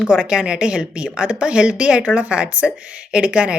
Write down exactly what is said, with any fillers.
കുറയ്ക്കാനായിട്ട് ഹെൽപ്പ് ചെയ്യും. അതിപ്പോൾ ഹെൽത്തി ആയിട്ടുള്ള ഫാറ്റ്സ് എടുക്കാനായിട്ട്